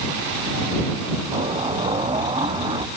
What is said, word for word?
(no speech)